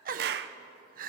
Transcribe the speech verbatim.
(no speech)